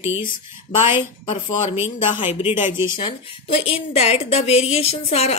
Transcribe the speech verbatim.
by performing the hybridization. So in that the variations are